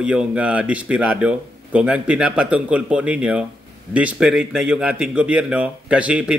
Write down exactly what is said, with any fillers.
yung uh, desperado. Kung ang pinapatungkol po ninyo, desperate na yung ating gobyerno kasi